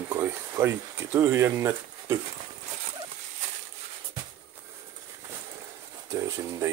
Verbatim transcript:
Kaikki tyhjennetty. Tee sinne